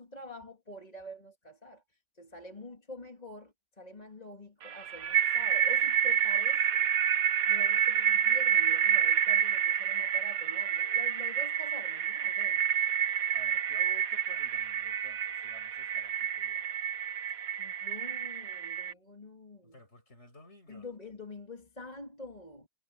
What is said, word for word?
su trabajo por ir a vernos casar. Entonces sale mucho mejor, sale más lógico hacerlo un sábado. O si te parece, mejor lo hacemos un viernes, miramos a ver cuál de los dos sale más barato, ¿no? La, la idea es casarnos, ¿no? A ver. A ver, yo voto por el domingo entonces, si vamos a estar así peleados. No, el domingo no. ¿Pero por qué no el domingo? El, do el domingo es santo.